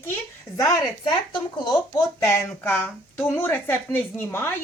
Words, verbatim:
За рецептом Клопотенка. Тому рецепт не знімаю.